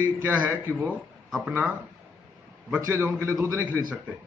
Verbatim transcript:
क्या है कि वो अपना बच्चे जो उनके लिए दूध नहीं खरीद सकते।